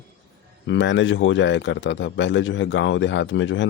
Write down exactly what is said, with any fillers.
Manage हो जाया करता था। पहले जो है गांव देहात में जो है